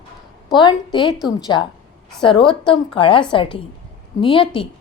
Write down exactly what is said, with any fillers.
पण ते तुमच्या सर्वोत्तम काळासाठी नियती